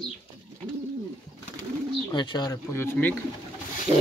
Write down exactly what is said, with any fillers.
Aici are puiul mic.